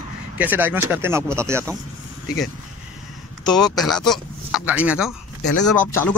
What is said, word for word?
कैसे डायग्नोस करते हैं मैं आपको बताते जाता हूँ, ठीक है। तो पहला तो आप गाड़ी में आ जाओ, पहले जब आप चालू